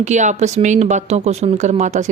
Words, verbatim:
उनकी आपस में इन बातों को सुनकर माता